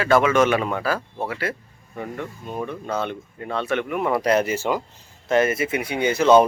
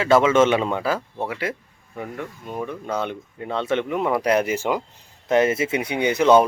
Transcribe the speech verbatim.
Double డోర్లు అనమాట. ఒకటి రెండు మూడు నాలుగు ఈ నాలుగు తలుపులు మనం తయారు చేసాం. తయారు చేసి ఫినిషింగ్ చేసి లోపల